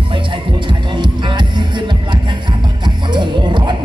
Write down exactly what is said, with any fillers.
ไม่ใช่ผู้ชายที่อายยืนขึ้นลำลายแข่งขันประกาศว่าเธอร้อน